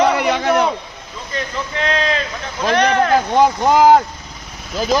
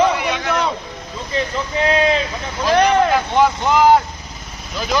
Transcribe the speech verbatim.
ચોકે ચોકે ફટાફટ ખોલ ખોલ જો જો